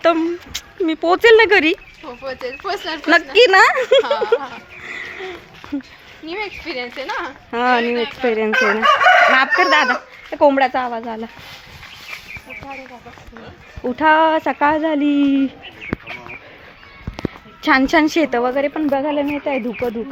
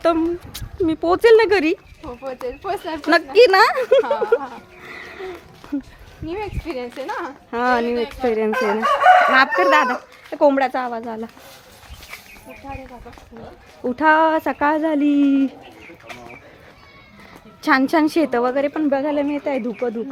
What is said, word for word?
तर मी पोहोचेल ना घरी? हो पोहोचेल. नक्की ना? न्यू एक्सपिरियन्स आहे ना. हा न्यू एक्सपिरियन्स आहे ना. माफ कर दादा, कोंबड्याचा आवाज आला. उठा, सकाळ झाली. छान छान शेतं वगैरे पण बघायला मिळत आहे. धुकं धुकं